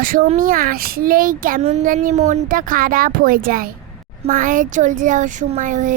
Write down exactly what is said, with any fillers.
দশমী আসলেই কেমন জানি মনটা খারাপ হয়ে যায়। মায়ের চলে যাওয়ার সময় হয়ে